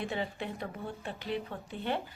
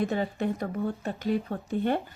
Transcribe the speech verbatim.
रखते हैं तो बहुत तकलीफ होती है।